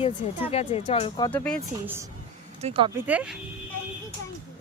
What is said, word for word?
ঠিক আছে, চল। কত পেয়েছিস তুই কপিতে?